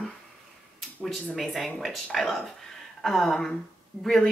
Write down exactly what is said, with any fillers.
which is amazing, which I love. Um, really